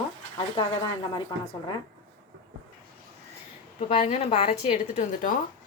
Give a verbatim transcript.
அதுக்காக தான் இந்த மாதிரி பண்ண சொல்கிறேன். இப்போ பாருங்கள், நம்ம அரைச்சி எடுத்துகிட்டு வந்துட்டோம்.